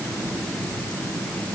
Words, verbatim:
(no speech)